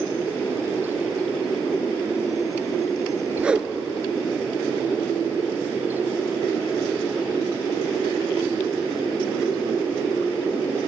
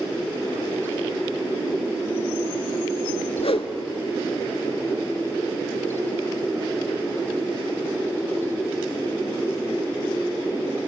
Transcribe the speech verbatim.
(no speech)